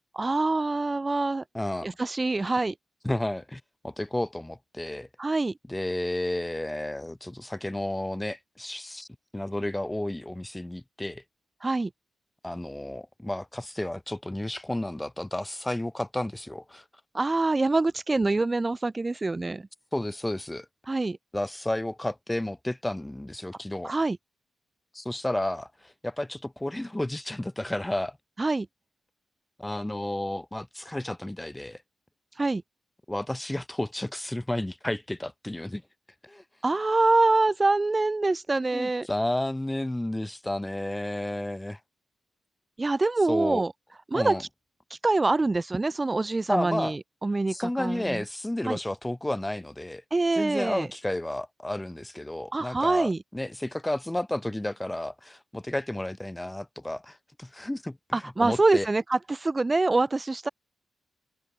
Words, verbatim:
ああ、わ、あ優しい、はい。あ、はい。持ってこうと思って、はい。で、ちょっと酒のね、し品揃えが多いお店に行ってはい。あの、まあ、かつてはちょっと入手困難だった獺祭を買ったんですよ。ああ、山口県の有名なお酒ですよね。そうですそうです。はい。獺祭を買って持ってったんですよ、昨日。はい。そしたら、やっぱりちょっと高齢のおじいちゃんだったからはい。あの、ま、疲れちゃったみたいではい。私が到着する前に帰ってたっていうね。ああ、残念でしたね。残念でしたね。いや、でも、そう。まだ、きうん。機会はあるんですよね、そのおじいさああ、まあ、まにお目にそんなにね、かかる住んでるはい。場所は遠くはないので、え全然会うえ。機会はあるんですけど、あ、なんか、はい。ね、せっかく集まった時だから、持って帰ってもらいたいなとか、あ、まあ、思ってそうですよね、買ってすぐね、お渡しした